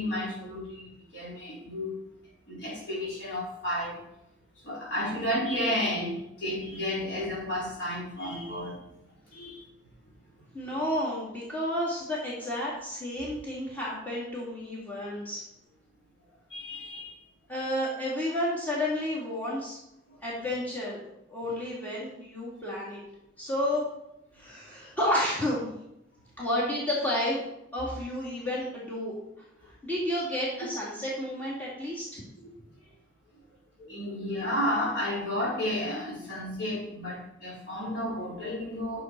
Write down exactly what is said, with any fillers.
my solo trip we can uh, do an expedition of five. So I shouldn't uh, take that as a first sign from God. No, because the exact same thing happened to me once. Uh, everyone suddenly wants adventure only when you plan it. So, what did the five of you even do? Did you get a sunset moment at least? Yeah, I got a sunset, but uh, from the hotel window